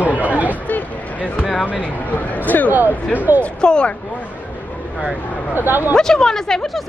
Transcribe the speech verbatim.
Yes, ma'am. How many? Two. Two? Four. Four. All right. What you want to say? What you